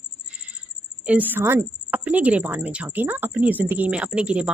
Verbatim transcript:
इंसान अपने गिरेबान में झांके ना, अपनी ज़िंदगी में अपने गिरेबान